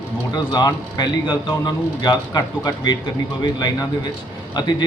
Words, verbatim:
voters ਆਉਣ, ਪਹਿਲੀ ਗੱਲ ਤਾਂ ਉਹਨਾਂ ਨੂੰ ਜ਼ਿਆਦਾ ਘੱਟ ਤੋਂ ਘੱਟ ਵੇਟ ਕਰਨੀ ਪਵੇ ਲਾਈਨਾਂ ਦੇ ਵਿੱਚ, ਅਤੇ ਜੇ